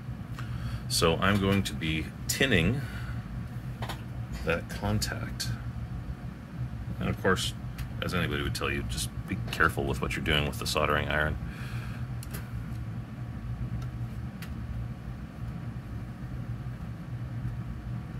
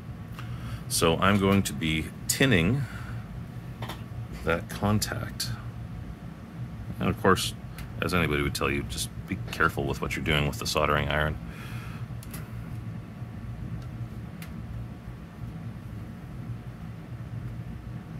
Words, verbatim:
So I'm going to be tinning that contact. And of course, as anybody would tell you, just be careful with what you're doing with the soldering iron.